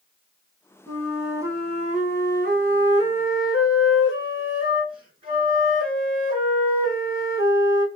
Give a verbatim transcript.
(no speech)